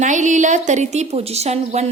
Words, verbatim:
नाही लिहिलं तरी ती पोझिशन वन